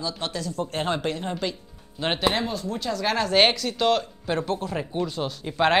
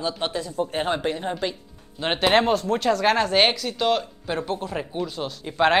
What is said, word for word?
No, no te desenfoques, déjame pedir, déjame pedir. Donde tenemos muchas ganas de éxito, pero pocos recursos. Y para